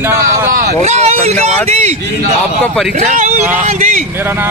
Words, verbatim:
राहुल गांधी। आपका परिचय? राहुल गांधी। मेरा नाम